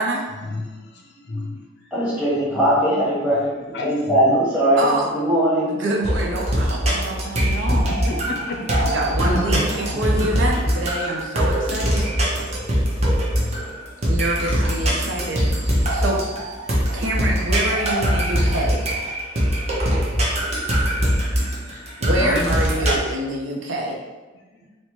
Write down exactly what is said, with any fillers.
I was drinking coffee. Had a break. Makes that. I'm sorry. Oh, good morning. Good morning. No problem. No problem at all. Got one week before the event today. I'm so excited. Nervous, really excited. So, Cameron, where are you in the U K? Where are you in the U K?